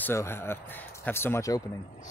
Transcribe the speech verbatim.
So uh, have so much opening.